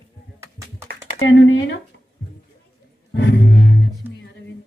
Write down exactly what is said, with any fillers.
నేను లక్ష్మీ అరవింద్